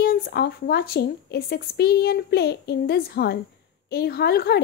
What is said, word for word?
of watching a Shakespearean play in this hall. এই হল ঘরে